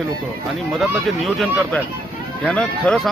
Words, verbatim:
लोक आणि मधातलं जे नियोजन करतात यानं खरं